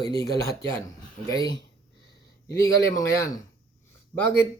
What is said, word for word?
Illegal lahat yan. Okay? Illegal yung mga yan. Bakit